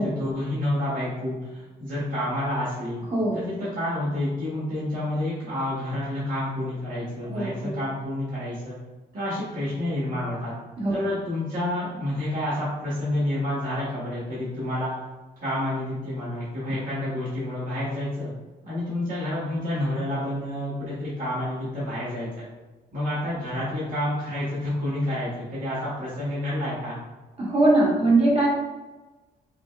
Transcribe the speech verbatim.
दोघंही नवरा-बायको जर कामाला असले, हो. तर तिथं काय होतंय, की मग त्यांच्यामध्ये एक अ, घरातलं काम कोणी करायचं, हो, बाहेरचं हो. काम कोणी करायचं, तर असे प्रश्न निर्माण होतात. हो. तर तुमच्यामध्ये काय असा प्रसंग निर्माण झालाय का बरं? कधी तुम्हाला कामानिमित्त म्हणा किंवा एखाद्या गोष्टीमुळं बाहेर जायचं आणि तुमच्या घरात तुमच्या नवऱ्याला पण अ, कुठेतरी कामानिमित्त बाहेर जायचं. मग आता घरातले काम करायचं तर कोणी करायचं? कधी असा प्रसंग घडलाय का? हो ना, म्हणजे काय